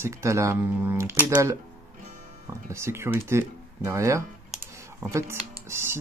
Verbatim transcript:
c'est que tu as la hum, pédale, la sécurité derrière. En fait, si